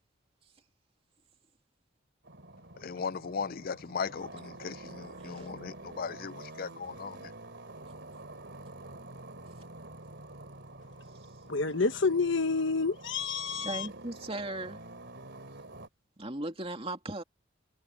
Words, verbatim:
Hey, Wonderful Wonder, you got your mic open in case you, you don't want ain't nobody hear what you got going on here. We're listening. Thank you, sir. I'm looking at my post.